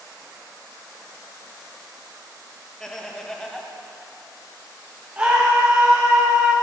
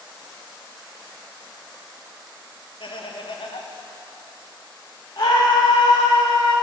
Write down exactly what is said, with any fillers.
(no speech)